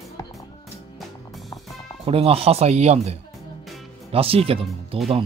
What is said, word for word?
これがハサイアンだよ。らしいけども、どうだん